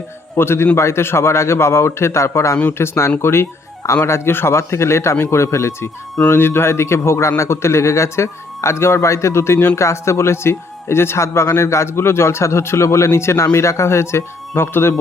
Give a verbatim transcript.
প্রতিদিন বাড়িতে সবার আগে বাবা ওঠে, তারপর আমি উঠে স্নান করি। আমার আজকে সবার থেকে লেট আমি করে ফেলেছি। রঞ্জিত ভাইয়ের দিকে ভোগ রান্না করতে লেগে গেছে। আজকে আবার বাড়িতে দু তিনজনকে আসতে বলেছি। এই যে ছাদ বাগানের গাছগুলো জল ছাদ হচ্ছিলো বলে নিচে নামিয়ে রাখা হয়েছে, ভক্তদের